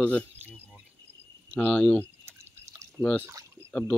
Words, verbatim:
हाँ यूँ बस। अब दो